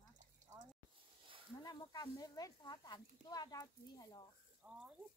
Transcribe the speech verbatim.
Nó là một cầm mấy vết phá tạm thì tôi đau chỉ hay lo. Ờ,